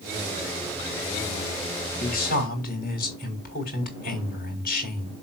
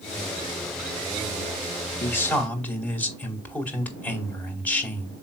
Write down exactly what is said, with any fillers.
He sobbed in his impotent anger and shame.